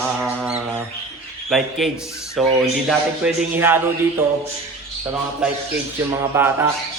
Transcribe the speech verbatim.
uh, flight cage. So hindi natin pwedeng ihalo dito sa mga flight cage yung mga bata